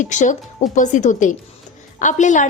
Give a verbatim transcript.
शिक्षक उपस्थित होते. आपले लाड